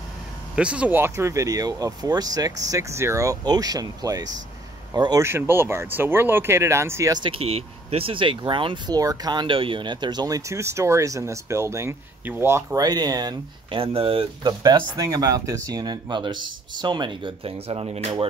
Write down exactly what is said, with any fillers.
This is a walkthrough video of four six six zero Ocean Place, or Ocean Boulevard. So we're located on Siesta Key. This is a ground floor condo unit. There's only two stories in this building. You walk right in, and the, the best thing about this unit, well, there's so many good things, I don't even know where